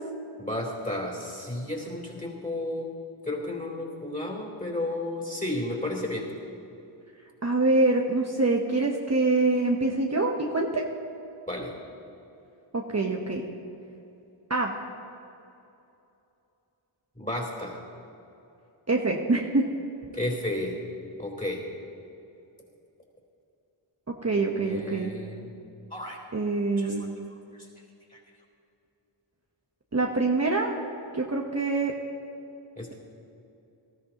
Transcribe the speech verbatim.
Basta, sí, hace mucho tiempo creo que no lo jugaba, pero sí, me parece bien. A ver, no sé, ¿quieres que empiece yo y cuente? Vale. Ok, ok. A, Basta. F. F. Ok. Ok, ok, ok. Eh, Eh, la primera, yo creo que esta.